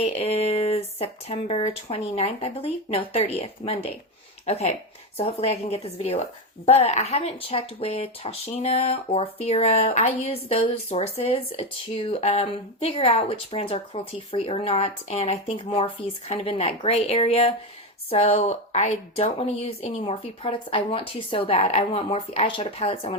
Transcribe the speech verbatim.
is September twenty-ninth, I believe. No, thirtieth, Monday. Okay, so hopefully I can get this video up. But I haven't checked with Tashina or Fira. I use those sources to um, figure out which brands are cruelty-free or not. And I think Morphe's kind of in that gray area. So I don't want to use any Morphe products. I want to so bad. I want Morphe eyeshadow palettes. I want